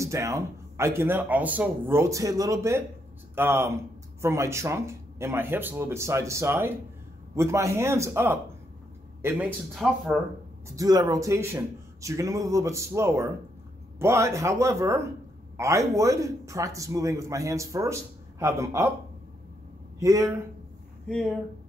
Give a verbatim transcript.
down, I can then also rotate a little bit um, from my trunk and my hips, a little bit side to side. With my hands up, it makes it tougher to do that rotation. So you're gonna move a little bit slower. But, however, I would practice moving with my hands first, have them up, here, here,